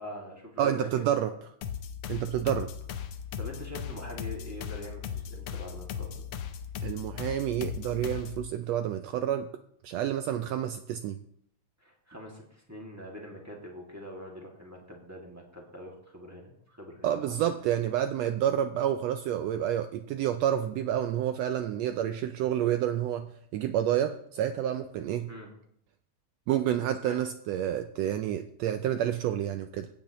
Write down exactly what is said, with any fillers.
اه اشوف اه انت بتتدرب انت بتتدرب طب انت شايف المحامي يقدر يعمل فلوس امتى بعد ما يتخرج؟ المحامي يقدر يعمل فلوس امتى بعد ما يتخرج؟ مش اقل مثلا من خمس ست سنين. خمس ست سنين بين المكاتب وكده، ويقعد يروح من المكتب ده للمكتب ده وياخد خبرة هنا خبرة اه هنا. بالظبط، يعني بعد ما يتدرب بقى وخلاص ي- ويبقى يبتدي يعترف بيه بقى وان هو فعلا يقدر يشيل شغل ويقدر ان هو يجيب قضايا، ساعتها بقى ممكن ايه، امم ممكن حتى ناس ت... ت... يعني تعتمد عليه في شغل يعني وكده.